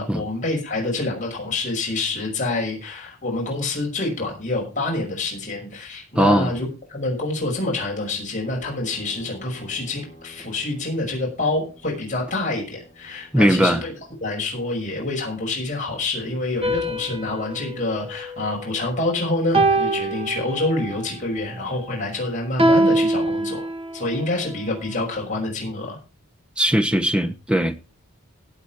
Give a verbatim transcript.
我们被裁的这两个同事，其实在我们公司最短也有八年的时间。那哦，如果他们工作这么长一段时间，那他们其实整个抚恤金抚恤金的这个包会比较大一点。那其实明白。对他们来说也未尝不是一件好事，因为有一个同事拿完这个呃补偿包之后呢，他就决定去欧洲旅游几个月，然后回来之后再慢慢的去找工作，所以应该是一个比较可观的金额。是是是，对。